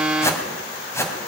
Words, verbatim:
(no speech)